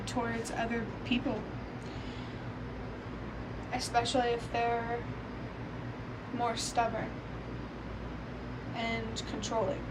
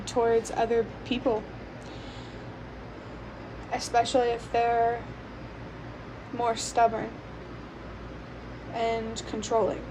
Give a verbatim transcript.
towards other people, especially if they're more stubborn and controlling.